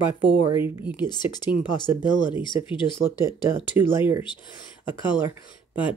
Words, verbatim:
by four, you, you get sixteen possibilities if you just looked at uh, two layers of color. But